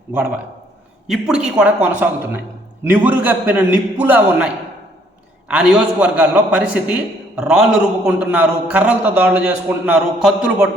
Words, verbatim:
గొడవ ఇప్పటికీ కూడా కొనసాగుతున్నాయి. నివురుగప్పిన నిప్పులా ఉన్నాయి. ఆ నియోజకవర్గాల్లో పరిస్థితి రాళ్ళు రువ్వుకుంటున్నారు, కర్రలతో దాడులు చేసుకుంటున్నారు, కత్తులు పట్టు